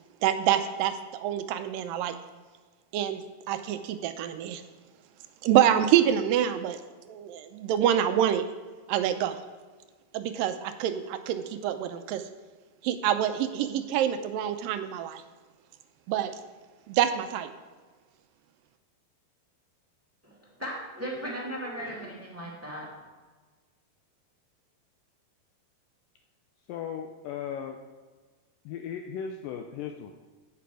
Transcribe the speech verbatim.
That that's that's the only kind of man I like, and I can't keep that kind of man. But I'm keeping him now. But the one I wanted, I let go because I couldn't I couldn't keep up with him because he I was he, he he came at the wrong time in my life. But that's my type. That's different. I've never heard of anything like that. So uh, here's the here's the